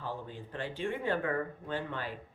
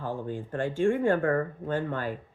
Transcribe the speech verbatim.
Halloweens. But I do remember when my